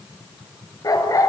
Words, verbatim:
(no speech)